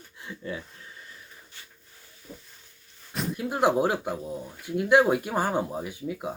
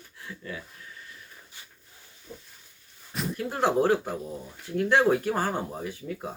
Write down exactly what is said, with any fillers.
예. 힘들다고 어렵다고 찡찡대고 있기만 하면 뭐 하겠습니까?